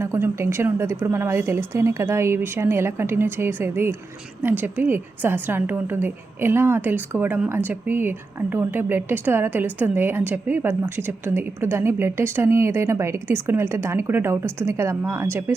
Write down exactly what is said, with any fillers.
నాకు కొంచెం టెన్షన్ ఉండదు. ఇప్పుడు మనం అది తెలిస్తేనే కదా ఈ విషయాన్ని ఎలా కంటిన్యూ చేసేది అని చెప్పి సహస్ర అంటూ ఉంటుంది. ఎలా తెలుసుకోవడం అని చెప్పి అంటూ ఉంటే బ్లడ్ టెస్ట్ ద్వారా తెలుస్తుంది అని చెప్పి పద్మాక్షి చెప్తుంది. ఇప్పుడు దాన్ని బ్లడ్ టెస్ట్ అని ఏదైనా బయటికి తీసుకుని వెళ్తే దానికి కూడా డౌట్ వస్తుంది కదమ్మా అని చెప్పి